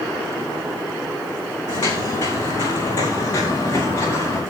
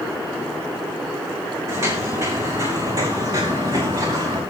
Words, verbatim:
(no speech)